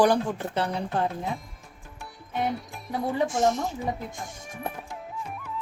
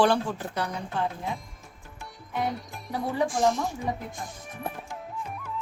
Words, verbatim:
கோலம் போட்டிருக்காங்கன்னு பாருங்க. அண்ட் நம்ம உள்ள போலாமா? உள்ள போய் பார்க்கலாம்.